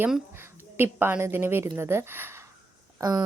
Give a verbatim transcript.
ടിപ്പാണ് ഇതിന് വരുന്നത്.